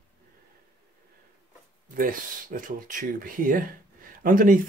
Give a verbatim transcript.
this little tube here. Underneath